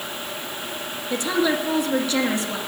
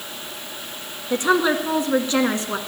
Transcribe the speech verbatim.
The tumbler pools were generous ones.